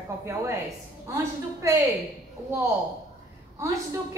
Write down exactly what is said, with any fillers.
Vai copiar o S. Antes do P, o O. Antes do Q,